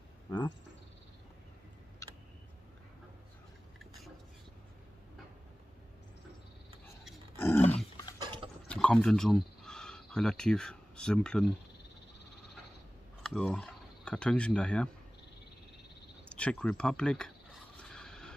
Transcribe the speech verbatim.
Huh? Kommt in so einem relativ simplen so, Kartönchen daher. Czech Republic.